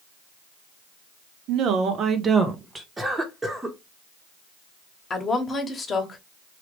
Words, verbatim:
No, I don't. Add one pint of stock,